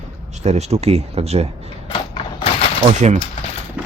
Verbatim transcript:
cztery sztuki, także osiem